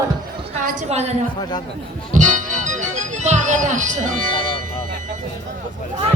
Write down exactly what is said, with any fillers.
আছে বাগানে বাগানে আসছে